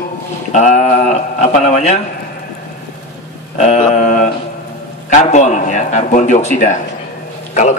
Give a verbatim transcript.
uh, apa namanya uh, karbon ya, karbon dioksida. Kalau